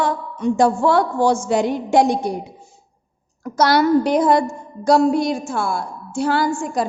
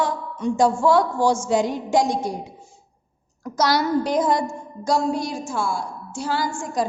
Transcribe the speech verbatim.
the work was very delicate, काम बेहद गंभीर था, ध्यान से करना